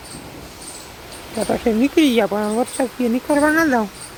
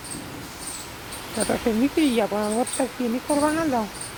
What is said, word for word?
તો પછી નીકળી ગયા, પણ વરસાદ થી નીકળવા ના દઉં.